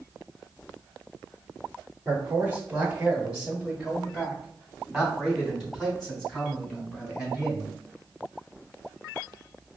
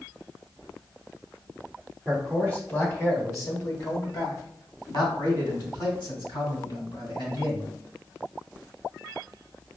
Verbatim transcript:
Her coarse black hair was simply combed back, not braided into plaits as commonly done by the Andean.